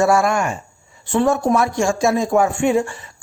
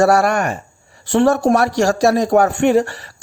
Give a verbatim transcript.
नजर आ रहा है। सुंदर कुमार की हत्या ने एक बार फिर